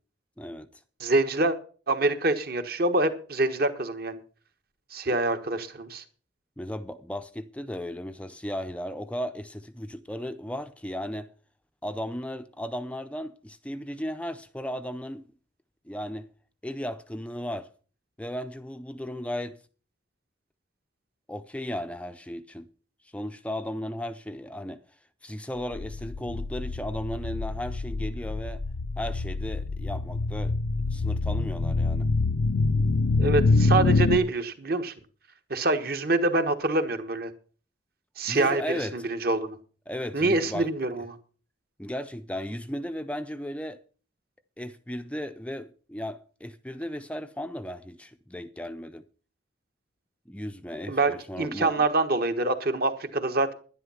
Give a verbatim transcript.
Evet. Zenciler Amerika için yarışıyor ama hep zenciler kazanıyor yani. Siyahi arkadaşlarımız. Mesela ba- baskette de öyle. Mesela siyahiler o kadar estetik vücutları var ki yani adamlar adamlardan isteyebileceğin her spora adamların yani el yatkınlığı var. Ve bence bu bu durum gayet okey yani her şey için. Sonuçta adamların her şey hani fiziksel olarak estetik oldukları için adamların elinden her şey geliyor ve her şeyde yapmakta sınır tanımıyorlar yani. Evet, sadece neyi biliyorsun biliyor musun? Mesela yüzmede ben hatırlamıyorum böyle Yüzme siyahi birisinin evet. birinci olduğunu. Evet yüz Niyesini bak bilmiyorum ama. gerçekten yüzmede ve bence böyle F birde ve ya F birde vesaire falan da ben hiç denk gelmedim. Yüzme, F bir Belki sonra ma- imkanlardan dolayıdır. Atıyorum Afrika'da zaten